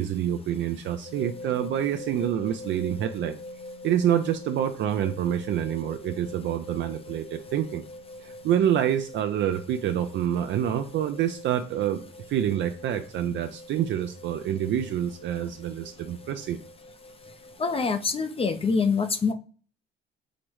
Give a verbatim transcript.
Easily opinion shall say it uh, by a single misleading headline. It is not just about wrong information anymore, it is about the manipulated thinking. When lies are uh, repeated often enough, uh, they start uh, feeling like facts, and that's dangerous for individuals as well as democracy. Well, I absolutely agree. And what's more,